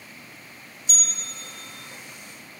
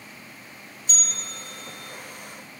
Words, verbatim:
(no speech)